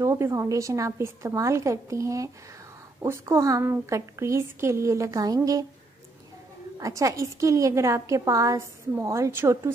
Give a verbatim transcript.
जो भी फाउंडेशन आप इस्तेमाल करते हैं उसको हम कट क्रीज के लिए लगाएंगे। अच्छा, इसके लिए अगर आपके पास स्मॉल छोटू